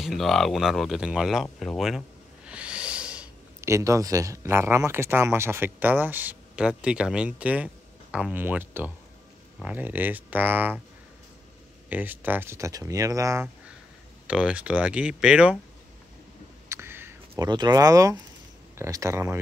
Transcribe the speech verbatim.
Yendo a algún árbol que tengo al lado, pero bueno. Entonces, las ramas que estaban más afectadas prácticamente han muerto. ¿Vale? Esta, esta, esto está hecho mierda. Todo esto de aquí, pero por otro lado, esta rama